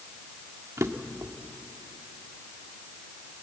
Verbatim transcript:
(no speech)